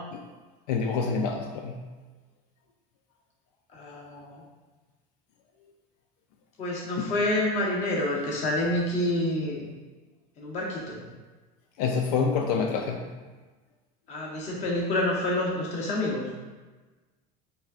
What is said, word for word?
أنتِ fokus di mana sekarang? Pues no fue el marinero el que sale Mickey en un barquito. Ese fue un cortometraje. Ah, dices película, ¿no fue los, los tres amigos?